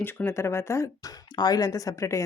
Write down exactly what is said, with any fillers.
వేయించుకున్న తర్వాత ఆయిల్ అంతా సపరేట్ అయ్యేంత